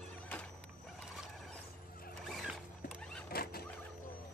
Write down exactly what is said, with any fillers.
(no speech)